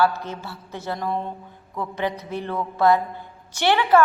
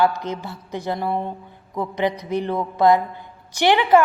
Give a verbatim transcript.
आपके भक्तजनों को पृथ्वी लोक पर चिरकाल